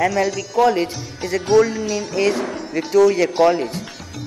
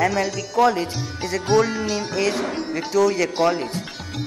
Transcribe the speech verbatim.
M L B College is a Golden Name is Victoria College.